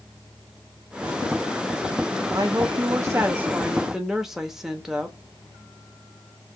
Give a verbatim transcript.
I hope you were satisfied with the nurse I sent up.